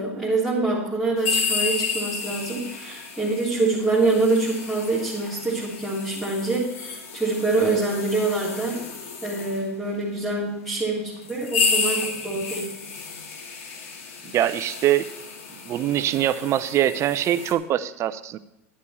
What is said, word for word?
En azından balkona ya da açık havaya çıkması lazım. Yani bir de çocukların yanında da çok fazla içilmesi de çok yanlış bence. Çocukları özendiriyorlar da e, böyle güzel bir şeymiş gibi. O konular çok doğru değil. Ya işte bunun için yapılması gereken şey çok basit aslında.